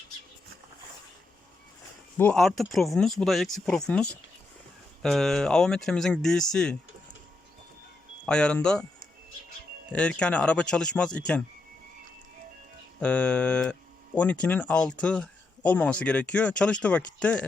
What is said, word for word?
Bu artı profumuz, bu da eksi profumuz. Ee, avometremizin D C ayarında eğer ki hani araba çalışmaz iken e, on ikinin altı olmaması gerekiyor. Çalıştığı vakitte